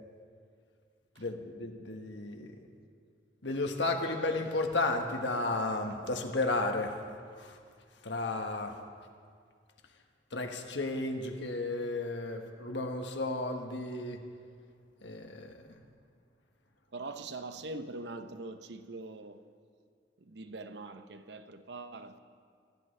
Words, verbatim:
de, de, de, degli ostacoli belli importanti da, da superare tra, tra exchange che rubavano soldi. Eh. Però ci sarà sempre un altro ciclo di bear market, eh, preparati.